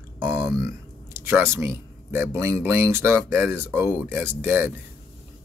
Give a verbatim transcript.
Um, trust me, that bling bling stuff, that is old. That's dead.